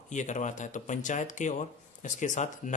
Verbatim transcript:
ये करवाता है। तो पंचायत के और इसके साथ